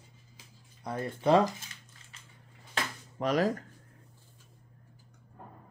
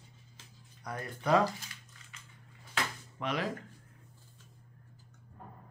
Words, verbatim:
Ahí está. ¿Vale?